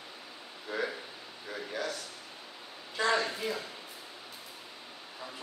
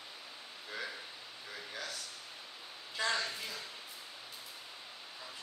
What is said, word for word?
Good. Good. Yes. Charlie, here.